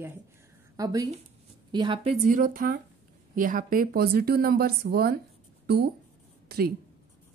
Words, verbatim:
है। अब यहाँ पे जीरो था, यहाँ पे positive numbers one two three,